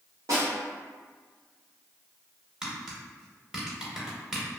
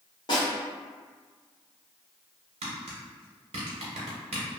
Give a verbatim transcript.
(no speech)